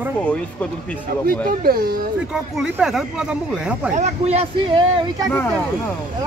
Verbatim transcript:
Foi, ficou do psico a mulher. Também. Ficou com liberdade pro lado da mulher, rapaz. Ela conhece eu, e que é que tem? Não, não.